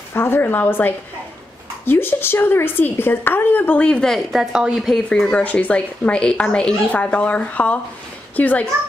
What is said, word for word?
father-in-law was like, you should show the receipt because I don't even believe that that's all you paid for your groceries, like my on my eighty-five dollar haul. He was like,